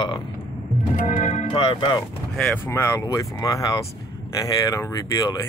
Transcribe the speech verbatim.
Uh, probably about half a mile away from my house and had them rebuild a